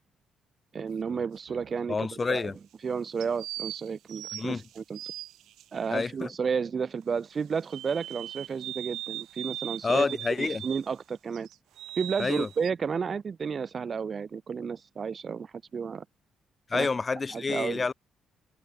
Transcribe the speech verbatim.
ان هم يبصوا لك يعني كده. عنصريه. في عنصريه، عنصريه الاختلاس امم كانت عنصريه. آه، هل في ايوه. عنصريه شديده في البلد؟ في بلاد خد بالك العنصريه فيها شديده جدا، وفي مثلا عنصريه اه دي ضد حقيقه. المسلمين اكتر كمان. في بلاد ايوه. اوروبيه كمان عادي الدنيا سهله قوي، عادي كل الناس عايشه ومحدش بيبقى ايوه، ما حدش حد ليه ليه قوي. علاقه